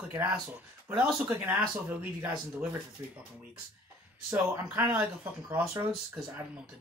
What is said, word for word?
click an asshole. But I also click an asshole if it'll leave you guys undelivered for three fucking weeks. So I'm kind of like a fucking crossroads because I don't know what to